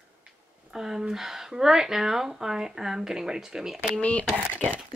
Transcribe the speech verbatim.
Um, right now I am getting ready to go meet Amy. I have to get